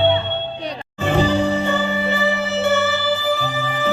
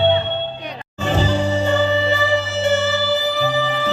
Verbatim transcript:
(no speech)